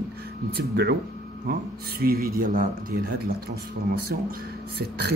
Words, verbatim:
نتبعوا السويفي ديال ديال هاد لا ترانسفورماسيون. سي